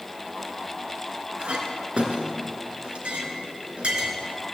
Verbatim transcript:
(no speech)